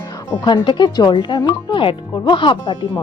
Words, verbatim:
ওখান থেকে জলটা আমি একটু অ্যাড করবো হাফ বাটি